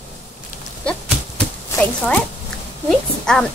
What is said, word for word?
Yep. Thanks for it. Next, um,